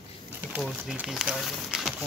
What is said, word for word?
Ficou os itens, olha.